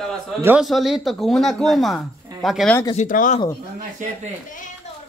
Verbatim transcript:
Solo? Yo solito con una Kuma, para que vean que sí trabajo. Una machete.